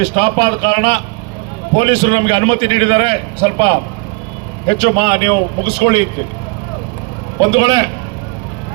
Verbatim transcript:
Stop ಆದ ಕಾರಣ ಪೊಲೀಸರು ನಮಗೆ ಅನುಮತಿ ನೀಡಿದ್ದಾರೆ. ಸ್ವಲ್ಪ ಹೆಚ್ಚು ಮಾ ನೀವು ಮುಗಿಸ್ಕೊಳ್ಳಿ ಬಂಧುಗಳೇ.